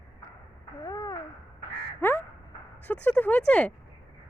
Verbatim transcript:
হ্যাঁ সত্যি সত্যি হয়েছে?